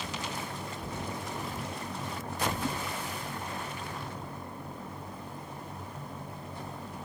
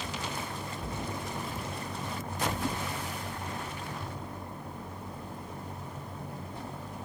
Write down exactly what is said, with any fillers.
(no speech)